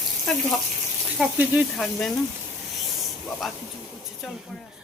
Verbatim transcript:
সব কিছুই থাকবে না। বাবা কিছু করছে, চল পরে